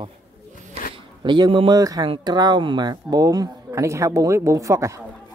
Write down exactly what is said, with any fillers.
lấy dương mơ mơ hàng cào mà bom anh ấy hao bom ấy bom phóc à